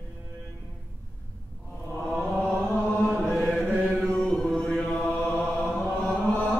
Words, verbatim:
Alleluia.